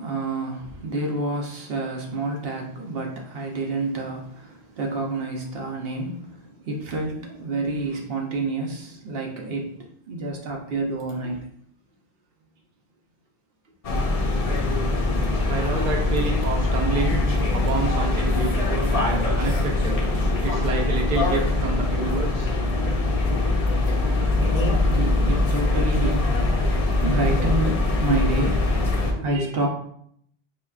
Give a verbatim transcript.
Uh, there was a small tag, but I didn't uh, recognize the name. It felt very spontaneous, like it just appeared overnight. I know that feeling of stumbling upon something beautiful and unexpected. It's like a little gift from the universe. It totally brightened my day. I stopped